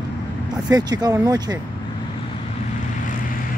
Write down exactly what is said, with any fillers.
Así es, chicos, noche.